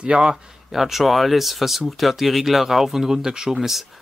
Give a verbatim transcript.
ja, er hat schon alles versucht, er hat die Regler rauf und runter geschoben, es